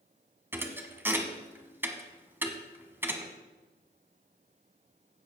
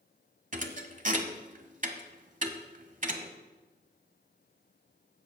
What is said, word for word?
(no speech)